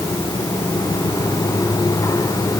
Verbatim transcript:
(no speech)